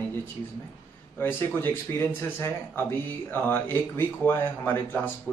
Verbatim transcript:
ये चीज़ में। तो ऐसे कुछ एक्सपीरियंसेस हैं। अभी एक वीक हुआ है हमारे क्लास